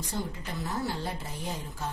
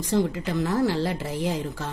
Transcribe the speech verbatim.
நிமிஷம் விட்டுட்டோம்னா நல்லா ட்ரை ஆயிரும்க்கா.